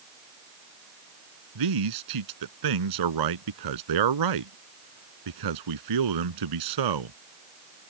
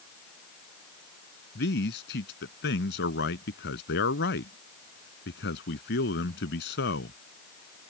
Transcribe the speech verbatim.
These teach that things are right because they are right, because we feel them to be so.